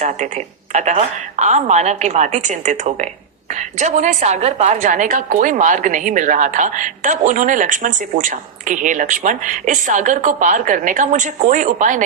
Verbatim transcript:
चाहते थे, अतः आम मानव की भांति चिंतित हो गए। जब उन्हें सागर पार जाने का कोई मार्ग नहीं मिल रहा था, तब उन्होंने लक्ष्मण से पूछा कि हे लक्ष्मण, इस सागर को पार करने का मुझे कोई उपाय नहीं